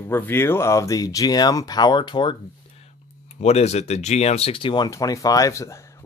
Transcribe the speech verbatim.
Review of the G M Power Torque. What is it? The G M sixty-one twenty-five